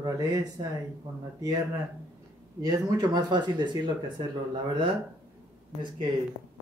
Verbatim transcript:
naturaleza y con la tierra, y es mucho más fácil decirlo que hacerlo. La verdad es que